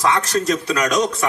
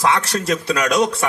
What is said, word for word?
సాక్ష్యం చెప్తున్నాడో ఒకసారి